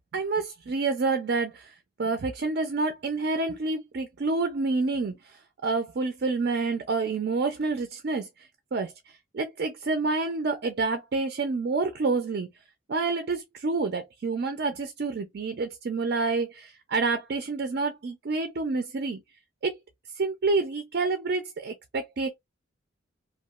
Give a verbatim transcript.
I must reassert that perfection does not inherently preclude meaning, uh, fulfillment, or emotional richness. First, let's examine the adaptation more closely. While it is true that humans are just to repeated stimuli, adaptation does not equate to misery. It simply recalibrates the expectation